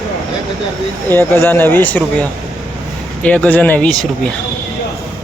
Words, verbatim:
એક હજાર ને વીસ રૂપિયા એક હજાર ને વીસ રૂપિયા